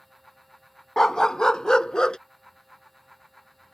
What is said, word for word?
(no speech)